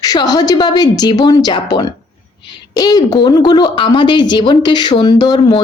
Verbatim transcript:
সহজভাবে জীবন যাপন। এই গুণগুলো আমাদের জীবনকে সুন্দর